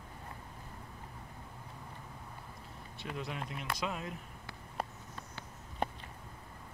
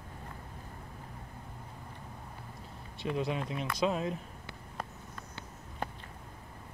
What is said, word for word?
See if there's anything inside.